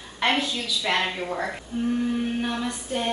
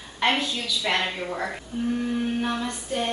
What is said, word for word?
I'm a huge fan of your work. Mm, namaste.